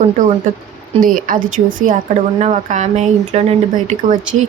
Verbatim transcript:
ఉంటూ ఉంటుంది. అది చూసి అక్కడ ఉన్న ఒక ఆమె ఇంట్లో నుండి బయటకు వచ్చి